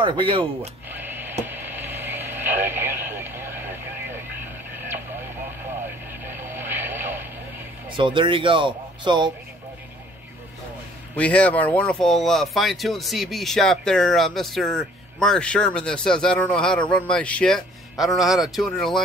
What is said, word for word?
Here we go. So there you go. So we have our wonderful uh, fine-tuned C B shop there, uh, Mister Mark Sherman, that says, I don't know how to run my shit. I don't know how to tune in a line.